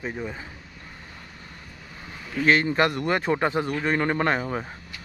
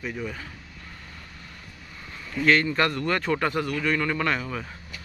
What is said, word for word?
पे जो है ये इनका जू है, छोटा सा जू जो इन्होंने बनाया हुआ है।